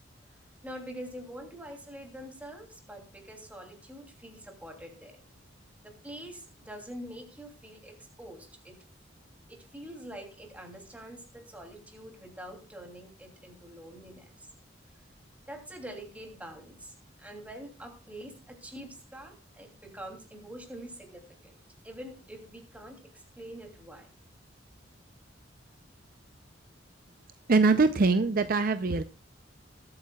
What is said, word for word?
Not because they want to isolate themselves, but because solitude feels supported there. The place doesn't make you feel exposed. It it feels like it understands that solitude without turning it into loneliness. That's a delicate balance. And when a place achieves that, it becomes emotionally significant, even if we can't explain it why. Another thing that I have realized